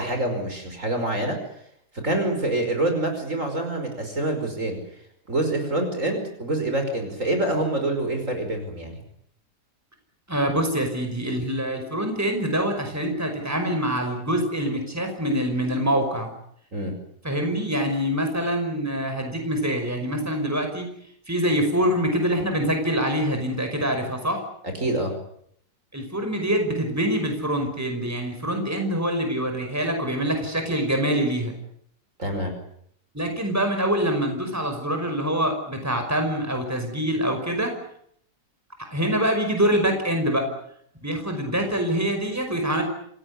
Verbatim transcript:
حاجه مش مش حاجه معينه. فكان في الرود مابس دي معظمها متقسمه لجزئين، جزء فرونت اند وجزء باك اند. فايه بقى هم دول وايه الفرق بينهم يعني؟ آه بص يا سيدي، ال- الفرونت اند دوت عشان انت تتعامل مع الجزء المتشاف من ال- من الموقع. امم فاهمني؟ يعني مثلا آه، هديك مثال. يعني مثلا دلوقتي في زي فورم كده اللي احنا بنسجل عليها دي، انت اكيد عارفها صح؟ اكيد اه. الفورم ديت بتتبني بالفرونت اند، يعني الفرونت اند هو اللي بيوريها لك وبيعمل لك الشكل الجمالي ليها. تمام. لكن بقى من اول لما ندوس على الزرار اللي هو بتاع تم او تسجيل او كده، هنا بقى بيجي دور الباك اند بقى، بياخد الداتا اللي هي ديت ويتعامل